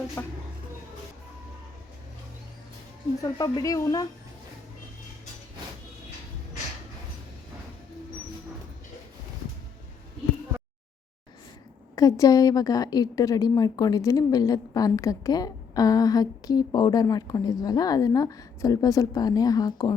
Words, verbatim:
ಸ್ವಲ್ಪ ಸ್ವಲ್ಪ ಬಿಡಿ ಹೂನ. ಕಜ್ಜಾಯ ಇವಾಗ ಹಿಟ್ಟು ರೆಡಿ ಮಾಡ್ಕೊಂಡಿದ್ದೀನಿ ಬೆಲ್ಲದ ಪಾನಕಕ್ಕೆ. ಅಕ್ಕಿ ಪೌಡರ್ ಮಾಡ್ಕೊಂಡಿದ್ವಲ್ಲ ಅದನ್ನು ಸ್ವಲ್ಪ ಸ್ವಲ್ಪನೇ ಹಾಕ್ಕೊಂಡು